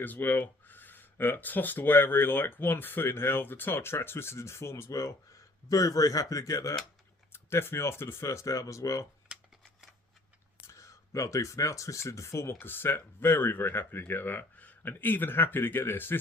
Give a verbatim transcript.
as well. Uh, tossed away I really like. One foot in hell. The title track Twisted into Form as well. Very, very happy to get that. Definitely after the first album as well. That'll do for now. Twisted into Form on cassette. Very, very happy to get that. And even happy to get this. This